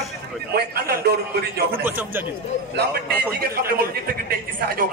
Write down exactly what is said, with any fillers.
mooy àndandooru mbëri ñoo ko def lamb tey ji nga xam ne moom ñu tëgg tey ci Sadio